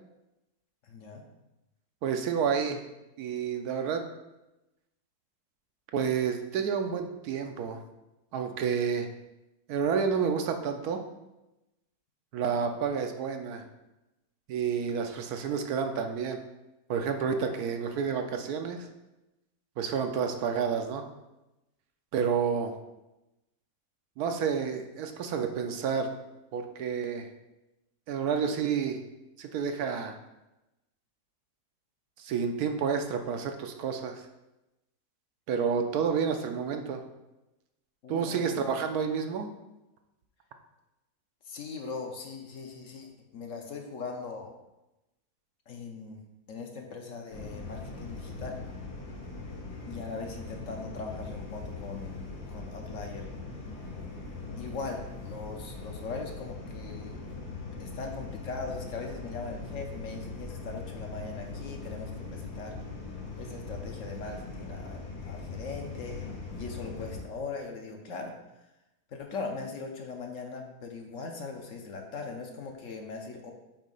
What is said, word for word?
Ya. Pues sigo ahí y la verdad, pues ya lleva un buen tiempo, aunque el horario no me gusta tanto, la paga es buena y las prestaciones quedan también. Por ejemplo, ahorita que me fui de vacaciones, pues fueron todas pagadas, ¿no? Pero, no sé, es cosa de pensar porque el horario sí, sí te deja sin tiempo extra para hacer tus cosas, pero todo bien hasta el momento. ¿Tú sigues trabajando ahí mismo? Sí, bro, sí, sí, sí, sí. Me la estoy jugando en, en esta empresa de marketing digital y a la vez intentando trabajar remoto con, con Outlier. Igual, los, los horarios como que están complicados, que a veces me llama el jefe y me dice, tienes que estar ocho de la mañana aquí, tenemos que presentar esta estrategia de marketing a- al gerente y eso le cuesta ahora. Yo le digo, claro, pero claro, me hace ir ocho de la mañana, pero igual salgo seis de la tarde, no es como que me hace ir